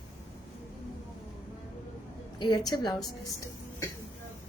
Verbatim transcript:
ఇది వచ్చే blouse piece.